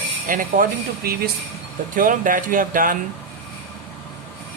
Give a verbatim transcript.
and according to previous the theorem that you have done